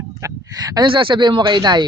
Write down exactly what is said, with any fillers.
Anong sasabihin mo kay Nay?